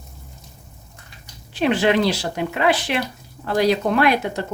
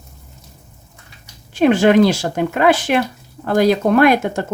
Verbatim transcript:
Чим жирніша, тим краще. Але яку маєте, таку